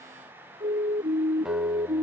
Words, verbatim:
(no speech)